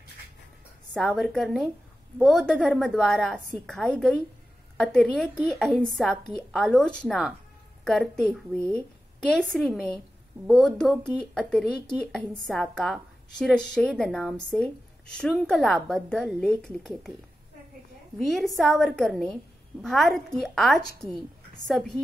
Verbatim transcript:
सावरकर ने बौद्ध धर्म द्वारा सिखाई गई अतरेय की अहिंसा की आलोचना करते हुए केसरी में बौद्धों की अतरेय की अहिंसा का शिरच्छेद नाम से श्रृंखलाबद्ध लेख लिखे थे। वीर सावरकर ने भारत की आज की सभी